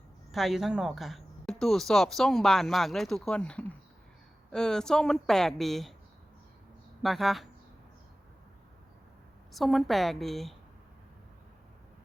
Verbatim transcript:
ถ่ายอยู่ทั้งนอกค่ะตู้สอบส่งบานมากเลยทุกคนเออส่งมันแปลกดีนะคะส่งมันแปลกดี